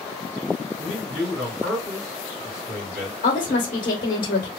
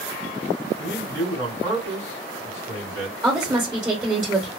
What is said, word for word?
We didn't do it on purpose. Oh, this must be taken into account.